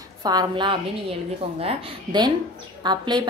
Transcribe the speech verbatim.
Formula அப்படின்னு நீங்கள் எழுதிக்கோங்க. தென் அப்ளை